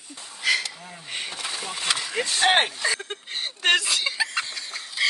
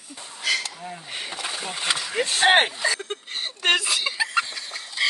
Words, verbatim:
Hey! This...